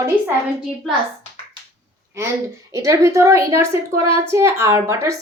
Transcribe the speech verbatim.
body seventy plus, and এটার ভিতরেও inner set করা আছে আর বাটার